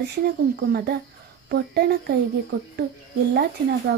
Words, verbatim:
ಅರಿಶಿನ ಕುಂಕುಮದ ಪೊಟ್ಟಣ ಕೈಗೆ ಕೊಟ್ಟು ಎಲ್ಲ ಚೆನ್ನಾಗ